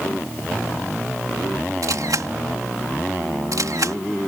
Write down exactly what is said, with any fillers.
(no speech)